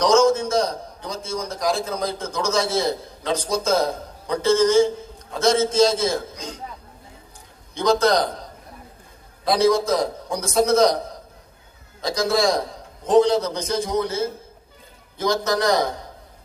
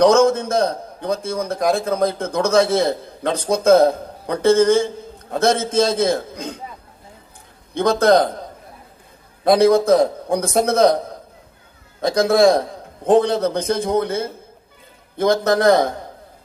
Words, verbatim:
ಗೌರವದಿಂದ ಇವತ್ತು ಈ ಒಂದು ಕಾರ್ಯಕ್ರಮ ಇಟ್ಟು ದೊಡ್ಡದಾಗಿ ನಡೆಸ್ಕೊತ ಹೊಂಟಿದ್ದೀವಿ. ಅದೇ ರೀತಿಯಾಗಿ ಇವತ್ತ ನಾನು ಇವತ್ತು ಒಂದು ಸಣ್ಣದ, ಯಾಕಂದ್ರೆ ಹೋಗ್ಲಿ ಅದು ಮೆಸೇಜ್ ಹೋಗ್ಲಿ, ಇವತ್ತು ನನ್ನ